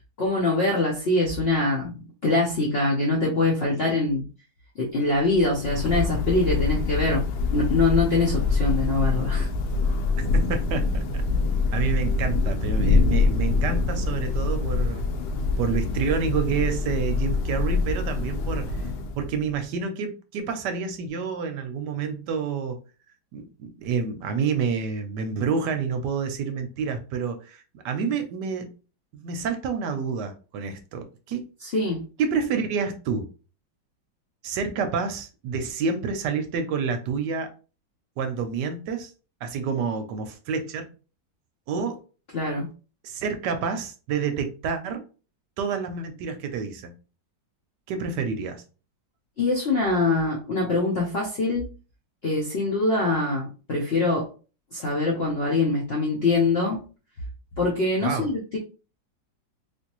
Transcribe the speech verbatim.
¿Cómo no verla? Sí, es una clásica que no te puede faltar en, en la vida, o sea, es una de esas pelis que tenés que ver, no, no, no tenés opción de no verla. A mí me encanta, pero me, me, me encanta sobre todo por, por lo histriónico que es eh, Jim Carrey, pero también por porque me imagino qué, qué pasaría si yo en algún momento eh, a mí me, me embrujan y no puedo decir mentiras, pero a mí me, me, me salta una duda con esto. ¿Qué, Sí. qué preferirías tú? ¿Ser capaz de siempre salirte con la tuya cuando mientes, así como, como Fletcher, o Claro. ser capaz de detectar todas las mentiras que te dicen? ¿Qué preferirías? Y es una, una pregunta fácil. Eh, sin duda, prefiero saber cuando alguien me está mintiendo, porque no soy Wow. el tipo.